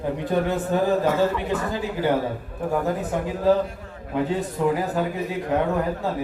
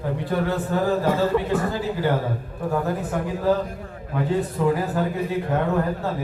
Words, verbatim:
विचारल्यानंतर दादा तुम्ही कशासाठी इकडे आलात तर दादांनी सांगितलं माझे सोडण्यासारखे जे खेळाडू आहेत ना